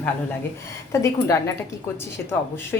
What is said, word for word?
ভালো লাগে। তা দেখুন রান্নাটা কি করছি সে তো অবশ্যই